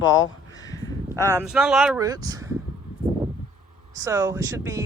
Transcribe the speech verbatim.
ball. Um, there's not a lot of roots, so it should be